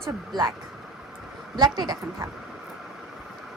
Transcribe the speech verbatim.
আচ্ছা ব্ল্যাক ব্ল্যাকটাই দেখান হ্যাঁ